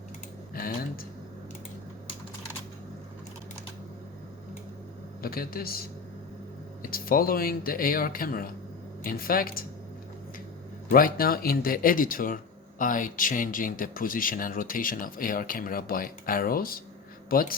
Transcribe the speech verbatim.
And look at this. It's following the A R camera. In fact, right now in the editor, I changing the position and rotation of A R camera by arrows, but